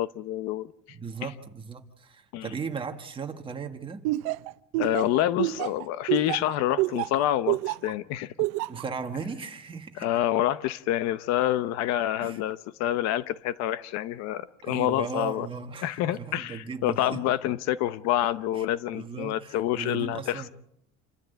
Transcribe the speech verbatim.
زي ما بيقولوا. بالظبط بالظبط. طب مم. ايه، ما لعبتش رياضه قتاليه قبل كده؟ أه والله بص، في شهر رحت مصارعة وما رحتش تاني. مصارع روماني؟ اه ما رحتش تاني بسبب حاجة هبلة، بس بسبب العيال كانت ريحتها وحشة يعني، فالموضوع ايوه صعب. اه اه. فهمتك جدا. وتعب بقى تمسكوا في بعض ولازم ما بالظبط، تسووش اللي هتخسر. والمقصه